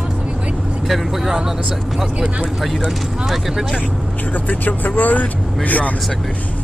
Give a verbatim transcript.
Kevin, put your arm down a sec. Oh, wait, wait, are you done? Take a picture? Took a picture of the road. Move your arm a sec, dude.